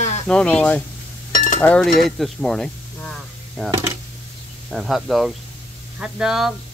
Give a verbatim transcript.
Uh, no, no, I, I already ate this morning. Ah. Yeah. And hot dogs. Hot dog.